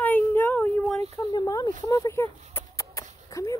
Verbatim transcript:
I know you want to come to mommy. Come over here. Come here.